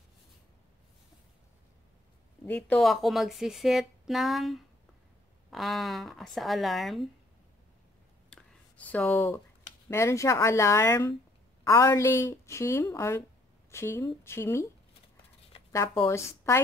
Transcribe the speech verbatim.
Dito ako magsiset ng uh, sa alarm. So, meron siyang alarm, hourly chime or chime, chimmy. Tapos, time